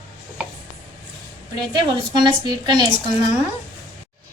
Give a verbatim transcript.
ఇప్పుడైతే ఒలుసుకున్న sweet corn వేసుకుందాము.